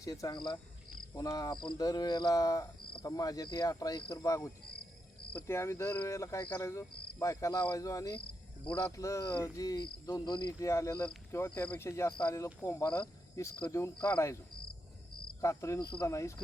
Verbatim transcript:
शे चांगला. पुन्हा आपण दरवेळेला आता माझ्या ती अठरा एकर बाग होती, पण ते आम्ही दरवेळेला काय करायचो, बायका लावायचो आणि बुडातलं जी दोन दोन इटे आलेलं किंवा त्यापेक्षा जास्त आलेलं कोंबारं इसकं देऊन काढायचो. कात्रीनं सुद्धा नाही, इसकं